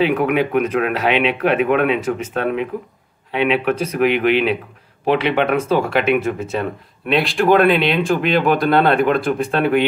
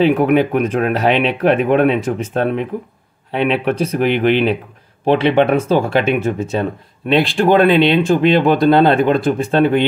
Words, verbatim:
ఇంకొక నెక్ ఉంది చూడండి, హై నెక్, అది కూడా నేను చూపిస్తాను మీకు. హై నెక్ వచ్చేసి గొయ్యి గొయ్యి నెక్, పోట్లీ బటన్స్తో ఒక కటింగ్ చూపించాను. నెక్స్ట్ కూడా నేను ఏం చూపించబోతున్నానో అది కూడా చూపిస్తాను.